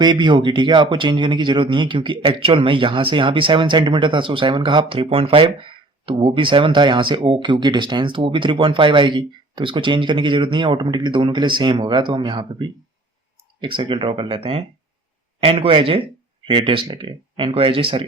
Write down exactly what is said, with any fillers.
पे भी होगी, ठीक है, आपको चेंज करने की जरूरत नहीं है, क्योंकि एक्चुअल में यहाँ से यहाँ भी सेवन सेंटीमीटर था, सो सेवन का हाफ थ्री पॉइंट फाइव, तो वो भी सेवन था, यहाँ से ओ क्यू की डिस्टेंस, तो वो भी थ्री पॉइंट फाइव आएगी, तो इसको चेंज करने की जरूरत नहीं है, ऑटोमेटिकली दोनों के लिए सेम होगा। तो हम यहाँ पे भी एक सर्किल ड्रॉ कर लेते हैं, एन को एज ए रेडियस लेके, एन को एज ए